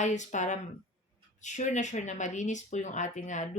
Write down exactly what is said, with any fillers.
ayos para sure na sure na malinis po yung ating uh,